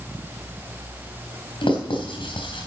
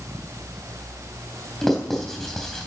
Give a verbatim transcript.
(no speech)